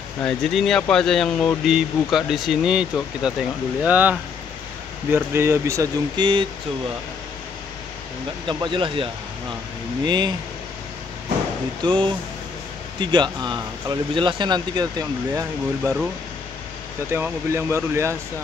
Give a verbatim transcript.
Nah, jadi ini apa aja yang mau dibuka di sini? Coba kita tengok dulu ya, biar dia bisa jungkit. Coba, enggak tampak jelas ya. Nah, ini itu tiga. Nah, kalau lebih jelasnya nanti kita tengok dulu ya, mobil baru. Kita tengok mobil yang baru ya.